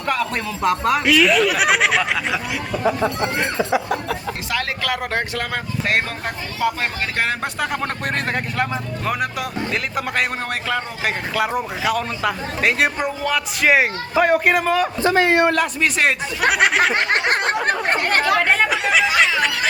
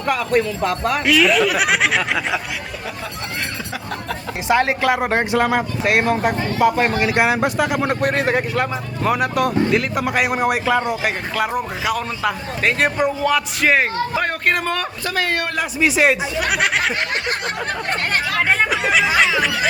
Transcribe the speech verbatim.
Ka ako imong papa. Isali klaro, daghang salamat sa imong tagpapay mong ginikanan. Basta ka mo nagpuyo, daghang salamat. Mao na to. Dili ta makaingon nga way klaro kay klaro makakaon ta. Thank you for watching. Hoy, okay na mo? Sa may yung last message.